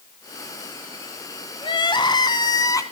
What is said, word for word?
(no speech)